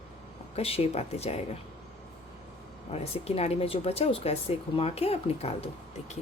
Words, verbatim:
आपका शेप आते जाएगा। और ऐसे किनारे में जो बचा उसको ऐसे घुमा के आप निकाल दो। देखिए